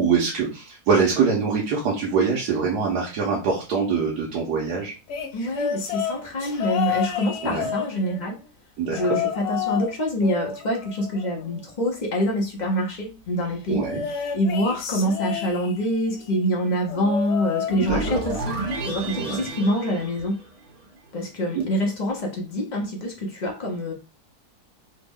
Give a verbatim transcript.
Ou est-ce que, voilà, est-ce que la nourriture, quand tu voyages, c'est vraiment un marqueur important de, de ton voyage? Oui, c'est central même. Je commence par Ouais, ça en général. Je, je d'accord. fais attention à d'autres choses, mais euh, tu vois, quelque chose que j'aime trop, c'est aller dans les supermarchés, dans les pays, Ouais, et voir comment c'est achalandé, ce qui est mis en avant, euh, ce que les gens achètent d'accord. aussi, et voir un petit peu ce qu'ils mangent à la maison. Parce que les restaurants, ça te dit un petit peu ce que tu as comme, euh,